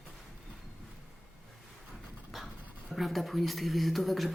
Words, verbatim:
Naprawdę płynie z tych wizytówek, że